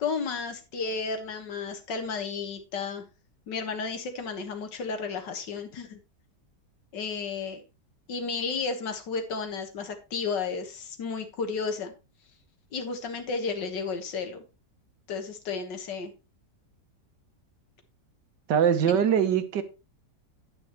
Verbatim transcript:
como más tierna, más calmadita. Mi hermano dice que maneja mucho la relajación. Eh, y Millie es más juguetona, es más activa, es muy curiosa. Y justamente ayer le llegó el celo. Entonces estoy en ese... Sabes, yo en- leí que